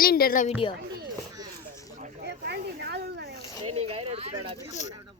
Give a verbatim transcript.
சிலிண்டர்ல video